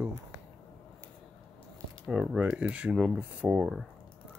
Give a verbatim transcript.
Alright, issue number four.